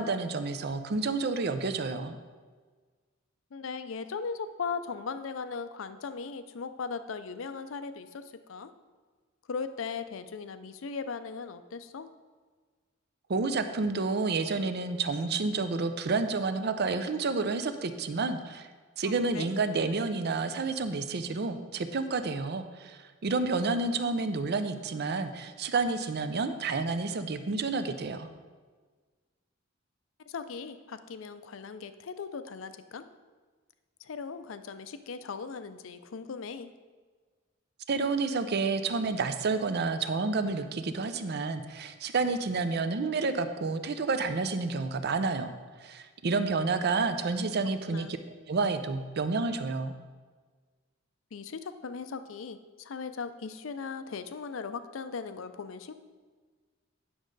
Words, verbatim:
한다는 점에서 긍정적으로 여겨져요. 근데 예전 해석과 정반대가는 관점이 주목받았던 유명한 사례도 있었을까? 그럴 때 대중이나 미술계 반응은 어땠어? 고흐 작품도 예전에는 정신적으로 불안정한 화가의 흔적으로 해석됐지만 아, 지금은 그래? 인간 내면이나 사회적 메시지로 재평가돼요. 이런 변화는 처음엔 논란이 있지만 시간이 지나면 다양한 해석이 공존하게 돼요. 해석이 바뀌면 관람객 태도도 달라질까? 새로운 관점에 쉽게 적응하는지 궁금해. 새로운 해석에 처음엔 낯설거나 저항감을 느끼기도 하지만 시간이 지나면 흥미를 갖고 태도가 달라지는 경우가 많아요. 이런 변화가 전 시장의 분위기, 그렇구나. 대화에도 영향을 줘요. 미술 작품 해석이 사회적 이슈나 대중문화로 확장되는 걸 보면 신